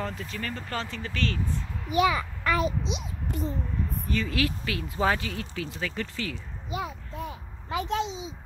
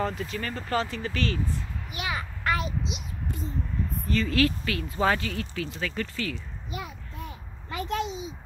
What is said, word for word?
Do you remember planting the beans? Yeah, I eat beans. You eat beans? Why do you eat beans? Are they good for you? Yeah, my dad eats.